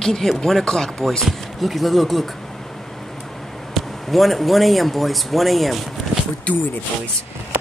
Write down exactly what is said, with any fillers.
Hit one o'clock, boys. Look, look, look, look. One, one a m, boys. one a m We're doing it, boys.